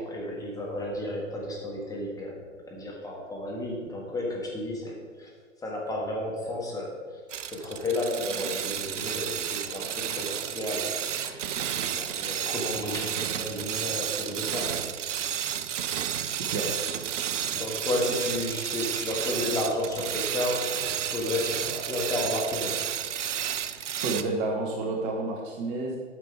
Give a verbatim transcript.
Et il va voilà, dire il n'y a pas de storytelling à dire par rapport à lui. Donc oui, comme je te dis, ça n'a pas vraiment de sens ce côté-là. C'est un truc donc toi, si tu dois poser de l'argent sur quelqu'un, il faudrait Lautaro Martinez. Lautaro Martinez.